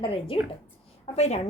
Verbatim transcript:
Range കിട്ടും. അപ്പോൾ ഈ രണ്ട്